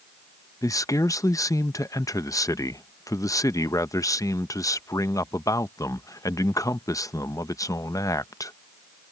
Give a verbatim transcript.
They scarcely seemed to enter the city, for the city rather seemed to spring up about them and encompass them of its own act.